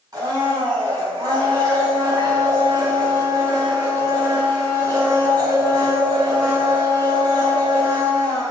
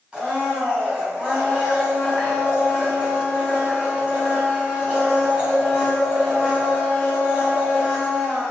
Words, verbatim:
(no speech)